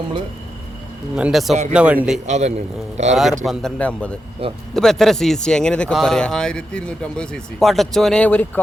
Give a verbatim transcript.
എന്റെ സ്വപ്ന വണ്ടി ആറ് പന്ത്രണ്ട് അമ്പത്. ഇതിപ്പോ എത്ര സി സി എങ്ങനെ ഇതൊക്കെ പറയാം? പടച്ചോനെ ഒരു